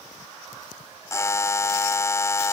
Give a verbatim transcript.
(no speech)